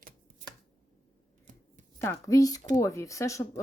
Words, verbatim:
Так, військові, все, що